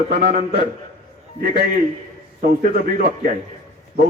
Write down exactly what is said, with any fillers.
नंतर जे काही संस्थेचं ब्रीद वाक्य आहे